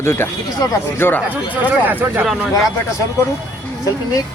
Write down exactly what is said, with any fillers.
দুইটা জোড়া জোড়া নয়। সেলফি নিক